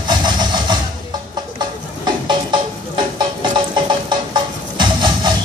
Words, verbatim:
(no speech)